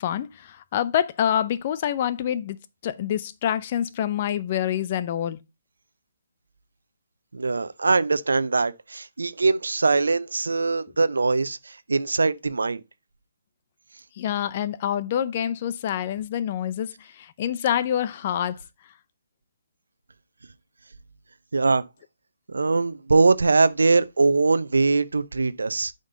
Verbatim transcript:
fun. Uh, but uh, because I want to be dist- distractions from my worries and all. Yeah, I understand that. E-games silence uh, the noise inside the mind. Yeah, and outdoor games will silence the noises inside your hearts. Yeah, um, both have their own way to treat us.